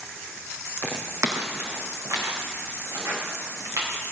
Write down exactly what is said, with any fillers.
(no speech)